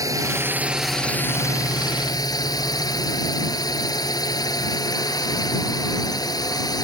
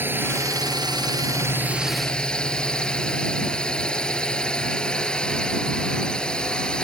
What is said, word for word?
(no speech)